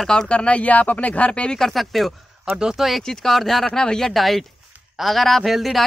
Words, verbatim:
Workout करना है ये आप अपने घर पे भी कर सकते हो। और दोस्तों एक चीज़ का और ध्यान रखना है भैया, डाइट। अगर आप हेल्दी डाइट